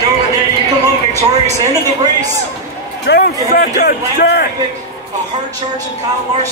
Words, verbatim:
Over there, you come home victorious. End of the race. Go second, Jack. A hard charge in Kyle Larson.